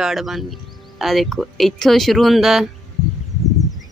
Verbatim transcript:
Card ਬਣ ਗਈ। आ देखो इत्थों शुरू हुंदा